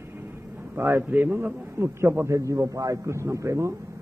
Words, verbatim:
ପାଏ ପ୍ରେମ ମୁଖ୍ୟ ପଥେ ଯିବ ପାଏ କୃଷ୍ଣ ପ୍ରେମ।